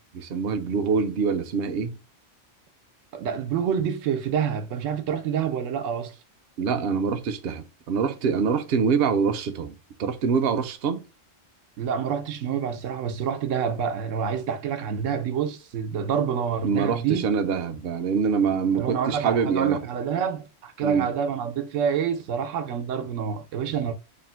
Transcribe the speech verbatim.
بيسموها البلو هول دي ولا اسمها ايه؟ ده البلو هول دي في في دهب، مش عارف انت رحت دهب ولا لا اصلا. لا انا ما رحتش دهب، انا رحت انا رحت نويبع وراس شيطان. انت رحت نويبع وراس شيطان؟ لا ما رحتش نويبع الصراحه، بس رحت دهب بقى. لو عايز احكي لك عن دهب دي، بص ده ضرب نار ما دهب رحتش دي. انا دهب بقى، لان انا ما ما طب انا اقول كنتش لك على حابب حاجه، اقول لك يعني. على دهب، احكي لك على امم. دهب انا قضيت فيها ايه. الصراحه كان ضرب نار يا باشا. انا